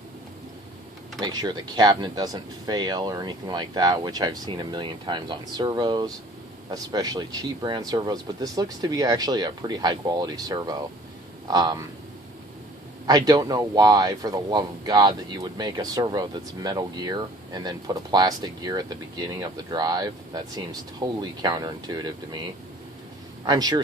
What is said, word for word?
Make sure the cabinet doesn't fail or anything like that, which I've seen a million times on servos, especially cheap brand servos, but this looks to be actually a pretty high quality servo. Um, I don't know why, for the love of God, that you would make a servo that's Metal Gear and then put a plastic gear at the beginning of the drive. That seems totally counterintuitive to me. I'm sure